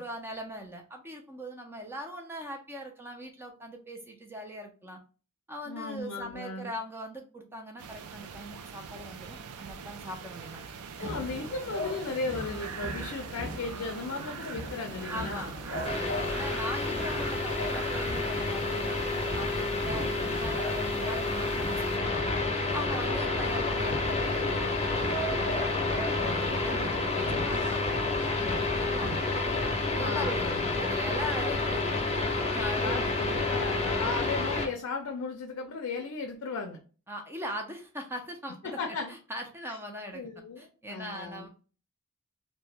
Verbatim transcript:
நிலைமை இல்ல. அப்படி இருக்கும்போது நம்ம எல்லாரும் ஒண்ணா ஹேப்பியா இருக்கலாம். வீட்ல உட்கார்ந்து பேசிட்டு ஜாலியா இருக்கலாம். அ வந்து ஆமாங்க. சமைக்கிறவங்க வந்து குடுத்தாங்கன்னா, கரெக்ட்டா அந்த டைமுக்கு சாப்பாடு வந்துரும். நம்ம உட்கார்ந்து சாப்பிட வேண்டியது தான். அது இந்த மாதிரியும் நெறைய வருது. இப்போ விஷு பேக்கேஜ் அந்த மாரிலாம் கூட விக்கிறாங்க இல்லைங்களா? ஆமா. ஏன்னா நான் இருக்கிற இடத்துல பார்த்தீங்கன்னா, குழந்தைகள் அந்த மாதிரி அவங்களுக்கு அவங்க வந்து கல்யாணம் பண்ணி எல்லா வீட்லயும் அதுல எல்லா வேலையும் பண்ணிருவாங்க. அதனால அ அதே மாரி சாப்பிட்டு முடிச்சதுக்கப்புறம் அந்த இலையும் எடுத்துருவாங்க. ஆ இல்ல அது அது நம்ம தான் எடு அது நம்ம தான் எடுக்கணும். ஏன்னா நம்